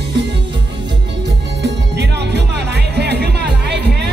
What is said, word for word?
พี่น้องขึ้นมาหลายแท้ขึ้นมาหลายแท้